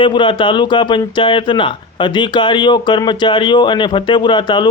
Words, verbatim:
ફતેપુરા તાલુકા પંચાયતના અધિકારીઓ, કર્મચારીઓ અને ફતેપુરા તાલુકા